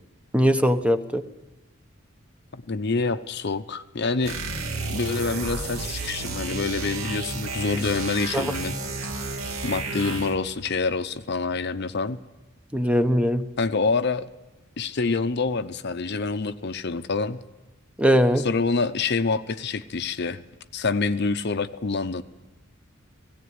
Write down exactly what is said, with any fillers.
Niye soğuk yaptı? Kanka niye yaptı soğuk? Yani böyle ben biraz ters çıkıştım. Hani böyle benim biliyorsun zor dönemler geçirdim ben. Maddi durumlar olsun, şeyler olsun falan ailemle falan. Biliyorum biliyorum. Kanka o ara işte yanında o vardı sadece. Ben onunla konuşuyordum falan. Ee, Sonra buna şey muhabbeti çekti işte. Sen beni duygusal olarak kullandın.